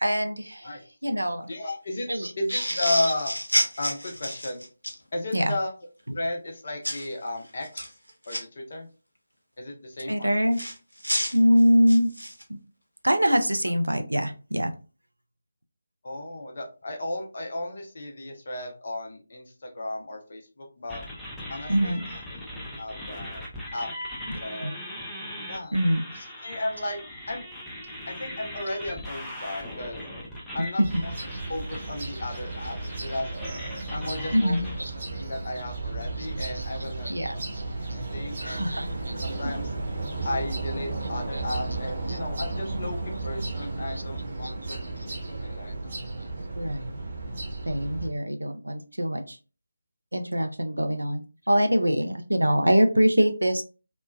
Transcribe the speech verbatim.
And, Nice. you know, Yeah, is it is it the um quick question? Is it yeah, the thread is like the um X or the Twitter? Is it the same or no? Twitter mm, kind of has the same vibe. Yeah, yeah. Oh, that I all I only see the thread on Instagram or Facebook, but honestly, I Mhm, never have that app. So yeah, mhm. basically, I'm like I'm. I think I'm already an old guy because I'm not much focused on the other apps because I'm more just focused on the thing that I have already, and I will not Yeah. touch anything. And uh, sometimes I delete other apps, and you know, I'm just low key person. I don't want too much into my life. Right. Same here. I don't want too much interaction going on. Well, anyway, you know, I appreciate this